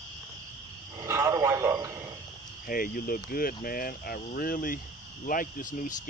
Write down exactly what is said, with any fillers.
How do I look? Hey, you look good, man. I really like this new skin.